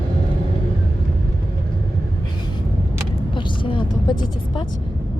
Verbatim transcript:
Patrzcie na to, będziecie spać?